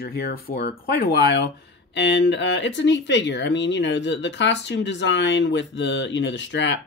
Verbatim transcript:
here for quite a while, and uh, it's a neat figure. I mean, you know, the, the costume design with the, you know, the strap